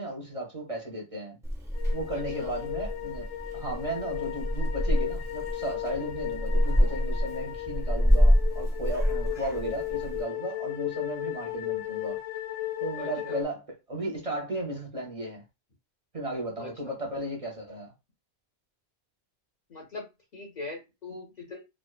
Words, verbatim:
हम उस हिसाब से वो पैसे देते हैं। वो करने के बाद में हाँ मैं ना जो दूध दूध बचेगी ना मैं सा, सारे दूध नहीं दूंगा, जो दूध बचेंगे उससे मैं घी निकालूंगा और खोया खोआ वगैरह ये सब निकालूंगा और वो सब मैं भी मार्केट में दूंगा। तो मेरा पहला अभी स्टार्टिंग में बिजनेस प्लान ये है, फिर मैं आगे बताऊंगा। तू बता पहले ये कैसा था? मतलब ठीक है, तू जितने